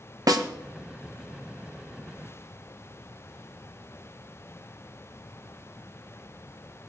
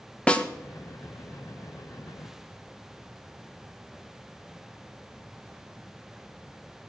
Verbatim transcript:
(no speech)